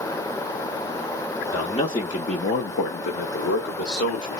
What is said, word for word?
Now nothing can be more important than that the work of the soldier